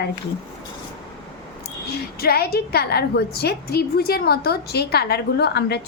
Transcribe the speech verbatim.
আর কি। ট্রায়াডিক কালার হচ্ছে ত্রিভুজের মতো যে কালারগুলো আমরা